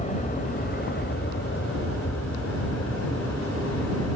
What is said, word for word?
(no speech)